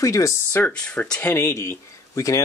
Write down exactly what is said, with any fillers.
If we do a search for ten eighty, we can